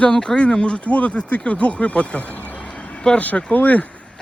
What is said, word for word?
України можуть вводити тільки в двох випадках. Перше, коли